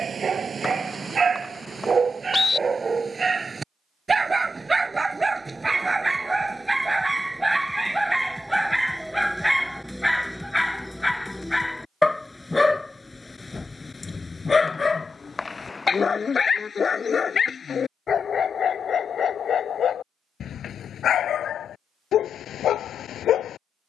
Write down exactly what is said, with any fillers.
(no speech)